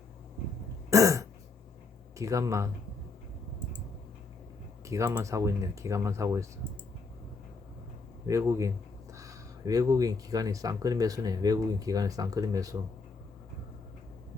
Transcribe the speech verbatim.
기간만 기간만 사고 있네. 기간만 사고 있어. 외국인 외국인 기간이 쌍끌이 매수네. 외국인 기간이 쌍끌이 매수.